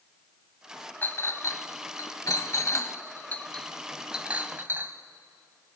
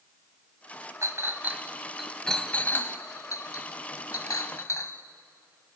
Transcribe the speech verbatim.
(no speech)